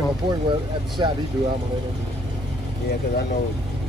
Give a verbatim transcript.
On point where at the side he do, I'm a little. Yeah, because I know